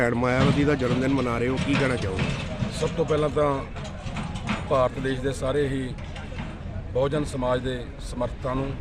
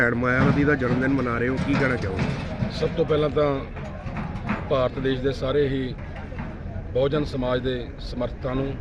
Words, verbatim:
ਮਾਇਆਵਤੀ ਦਾ ਜਨਮ ਦਿਨ ਮਨਾ ਰਹੇ ਹੋ, ਕੀ ਕਹਿਣਾ ਚਾਹੋਗੇ? ਸਭ ਤੋਂ ਪਹਿਲਾਂ ਤਾਂ ਭਾਰਤ ਦੇਸ਼ ਦੇ ਸਾਰੇ ਹੀ ਬਹੁਜਨ ਸਮਾਜ ਦੇ ਸਮਰਥਕਾਂ ਨੂੰ